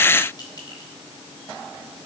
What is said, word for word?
(no speech)